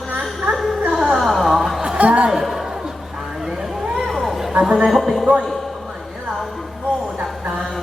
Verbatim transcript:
นั่นเหรอใช่ตายแล้วอาทนายเขาเป็นง่อยทำไมเราโง่ดักดาน